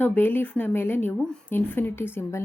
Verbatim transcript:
so ಬೇ ಲೀಫ್ನ ಮೇಲೆ ನೀವು ಇನ್ಫಿನಿಟಿ ಸಿಂಬಲ್